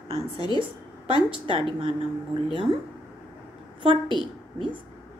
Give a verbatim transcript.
Answer is Panch Tadimanam Mulyam forty, means